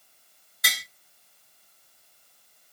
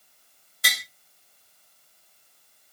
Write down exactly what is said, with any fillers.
(no speech)